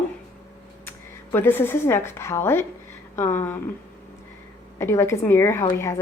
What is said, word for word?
But this is his next palette. Um, I do like his mirror, how he has